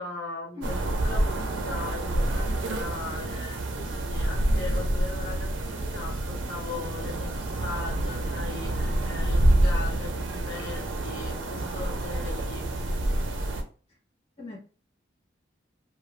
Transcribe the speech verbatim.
mi piace la musica, mi piace cucinare, quindi anche quando ero ragazzina ascoltavo le musicali, sai, eh, Lady Gaga, Givetti, Bordelli. E me